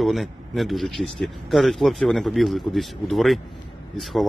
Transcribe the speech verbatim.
Вони не дуже чисті. Кажуть, хлопці, вони побігли кудись у двори і сховали.